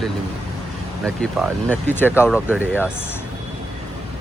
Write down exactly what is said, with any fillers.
नक्की पा नक्की check out of the day. Yes.